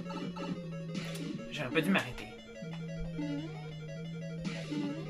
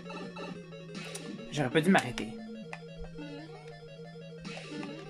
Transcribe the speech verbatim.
J'aurais pas dû m'arrêter.